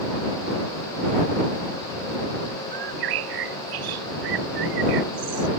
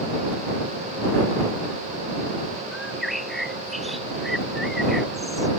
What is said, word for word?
Yes.